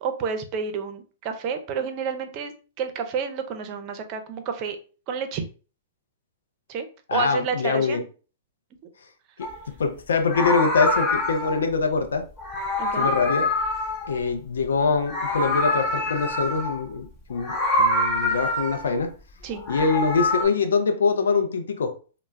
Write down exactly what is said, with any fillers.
o puedes pedir un café, pero generalmente es que el café lo conocemos más acá como café con leche, ¿sí? O haces Ah, la ya, aclaración. ok. ¿Qué- por- ¿Sabes por qué te preguntaba eso? Que tengo una anécdota corta, Ok. súper rápida. Eh, llegó un colombiano a trabajar con nosotros en, en- en mi trabajo en una faena Sí. y él nos dice, oye, ¿dónde puedo tomar un tintico?